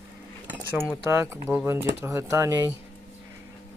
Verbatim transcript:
Czemu tak? Bo będzie trochę taniej.